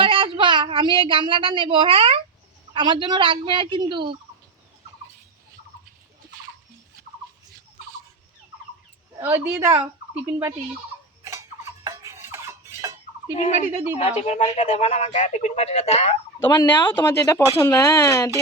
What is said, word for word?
আসবা, আমি এই গামলাটা নেব। হ্যাঁ, আমার জন্য রাখবে কিন্তু। ওই দিয়ে দাও টিফিন বাটি, টিফিন বাটিতে দিয়ে দাও। টিফিন বাটিটা দেবো না আমাকে, টিফিন বাটিটা দাও। তোমার নাও, তোমার যেটা পছন্দ। হ্যাঁ।